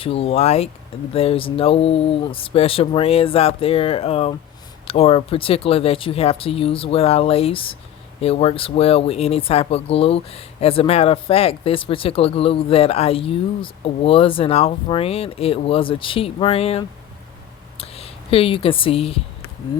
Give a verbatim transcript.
you like. There's no special brands out there um, or particular that you have to use with our lace. It works well with any type of glue. As a matter of fact, this particular glue that I use was an off brand. It was a cheap brand. Here you can see